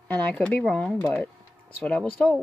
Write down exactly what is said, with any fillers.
And I could be wrong, but that's what I was told.